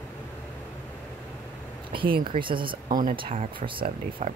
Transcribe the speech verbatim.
He increases his own attack for seventy-five